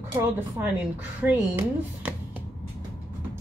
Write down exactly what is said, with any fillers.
curl defining creams.